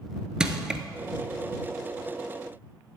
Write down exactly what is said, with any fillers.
(no speech)